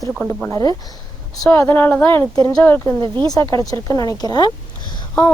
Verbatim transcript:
எடுத்துகிட்டு கொண்டு போனார். ஸோ அதனால தான் எனக்கு தெரிஞ்ச அவருக்கு இந்த வீசா கிடச்சிருக்குன்னு நினைக்கிறேன்.